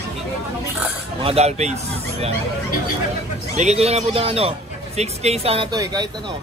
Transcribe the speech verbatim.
Mga doll face. Yan. Bigay ko na lang po ng ano, six K sana to eh, kahit ano.